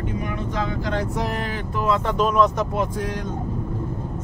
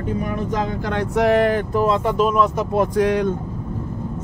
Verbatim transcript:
माणूस जागा करायचंय तो आता दोन वाजता पोहोचेल.